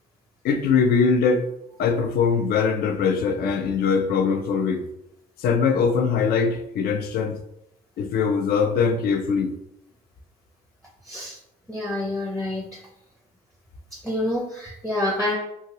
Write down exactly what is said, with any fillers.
It revealed that I perform well under pressure and enjoy problem solving. Setbacks often highlight hidden strengths if we observe them carefully. Yeah, you're right. You know, yeah,